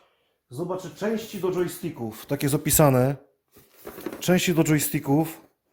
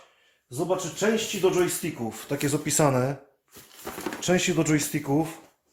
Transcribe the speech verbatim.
Zobaczę części do joysticków. Tak jest opisane. Części do joysticków.